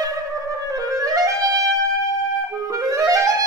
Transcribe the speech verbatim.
(no speech)